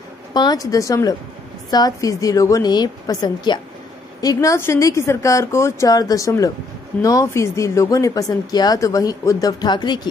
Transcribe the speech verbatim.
पाँच दशमलव सात फीसदी लोगों ने पसंद किया। एकनाथ शिंदे की सरकार को चार दशमलव नौ फीसदी लोगों ने पसंद किया, तो वहीं उद्धव ठाकरे की